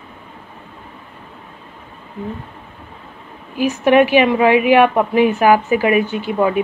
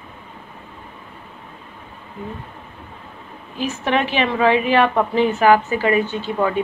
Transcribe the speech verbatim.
इस तरह की एम्ब्रॉयडरी आप अपने हिसाब से गणेश जी की बॉडी